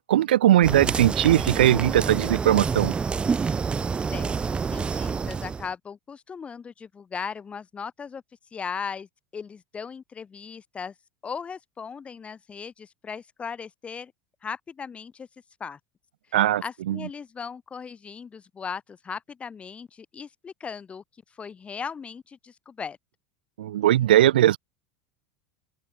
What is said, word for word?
Como que a comunidade científica evita essa desinformação? Bem, cientistas acabam costumando divulgar umas notas oficiais, eles dão entrevistas ou respondem nas redes para esclarecer rapidamente esses fatos. Ah, Assim, sim. eles vão corrigindo os boatos rapidamente e explicando o que foi realmente descoberto. Boa ideia mesmo.